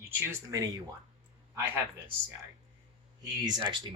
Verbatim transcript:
You choose the mini you want. I have this guy. He's actually